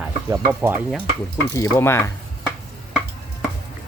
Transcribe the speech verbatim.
เกือบบ่พออีกยังคุณคุณพี่บ่มา